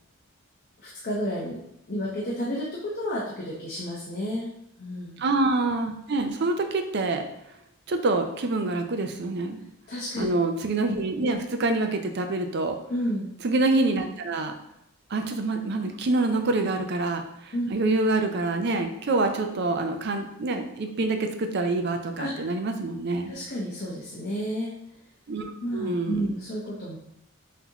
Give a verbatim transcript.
ふつかぐらいに分けて食べるってことは時々しますね。うん。ああ、ね、その時って、ちょっと気分が楽ですよね。確かに。あの、次の日にね、ふつかに分けて食べると、うん。次の日になったら、あ、ちょっとままだ昨日の残りがあるから、うん。余裕があるからね、今日はちょっとあのかんね、いっぴんだけ作ったらいいわとかってなりますもんね。確かにそうですね。うまあ、うん、ん。そういうことも